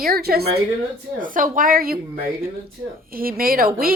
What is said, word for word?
You're just... He made an attempt. So why are you... He made an attempt. He made a weak